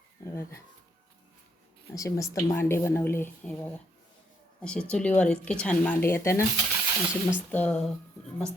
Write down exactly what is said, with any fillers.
हे बघा असे मस्त मांडे बनवले. हे बघा असे चुलीवर इतके छान मांडे येतात ना, असे मस्त मस्त